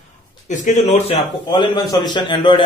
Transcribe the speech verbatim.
इसके जो नोट्स हैं आपको all in one solution Android